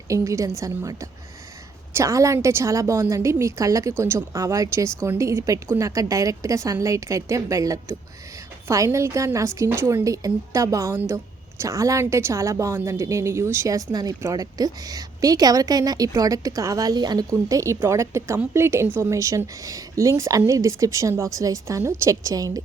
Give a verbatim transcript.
Ingredients అనమాట. చాలా అంటే చాలా బాగుందండి. మీ కళ్ళకి కొంచెం అవాయిడ్ చేసుకోండి. ఇది పెట్టుకున్నాక డైరెక్ట్గా సన్లైట్కి అయితే వెళ్ళొద్దు. ఫైనల్గా నా స్కిన్ చూడండి ఎంత బాగుందో. చాలా అంటే చాలా బాగుందండి. నేను యూజ్ చేస్తున్నాను ఈ ప్రోడక్ట్. మీకు ఎవరికైనా ఈ ప్రోడక్ట్ కావాలి అనుకుంటే ఈ ప్రోడక్ట్ కంప్లీట్ ఇన్ఫర్మేషన్ లింక్స్ అన్ని డిస్క్రిప్షన్ బాక్స్లో ఇస్తాను, చెక్ చేయండి.